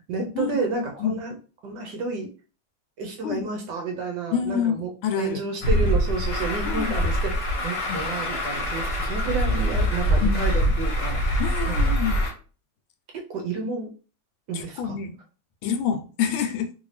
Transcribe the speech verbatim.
ネットでなんかこんなこんなひどい人がいうん。ましたみたいな、なんかうん、もう炎あるある。上してるの、そうそうそう、ね、見たりして、え、怖いみたいな、そのくらいになんか理解度っていうか、うんなんかうん。結構いるもんですか？結構ね、いるもん。